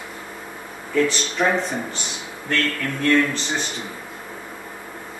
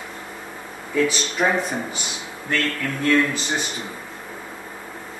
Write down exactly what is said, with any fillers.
It strengthens the immune system.